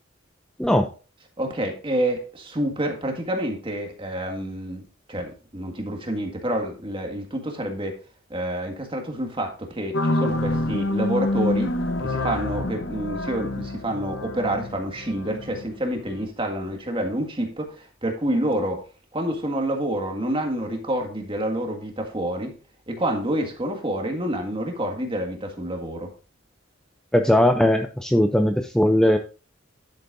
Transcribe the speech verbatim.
No. Ok, è super, praticamente, ehm, cioè non ti brucio niente, però il, il tutto sarebbe eh, incastrato sul fatto che ci sono questi lavoratori che si fanno, che, mm, si, si fanno operare, si fanno scindere, cioè essenzialmente gli installano nel cervello un chip per cui loro, quando sono al lavoro, non hanno ricordi della loro vita fuori e quando escono fuori non hanno ricordi della vita sul lavoro. Eh già è assolutamente folle